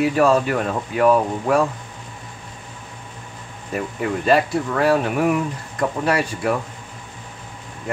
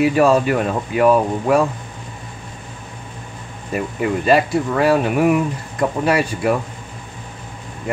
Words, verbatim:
How you all doing? I hope you all were well. It was active around the moon a couple nights ago.